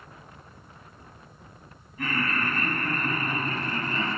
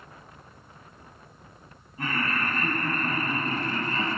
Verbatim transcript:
(no speech)